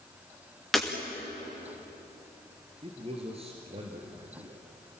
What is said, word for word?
It was a splendid idea.